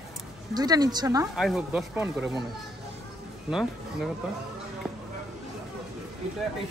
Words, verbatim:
দুইটা নিচ্ছ না? আই হোপ দশ পাউন্ড করে মনে হয় না, দেখো তো। এটা